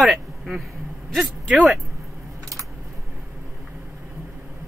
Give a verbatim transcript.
it. Just do it.